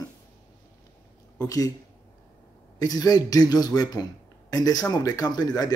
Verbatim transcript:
Okay? It is a very dangerous weapon. And there's some of the companies that they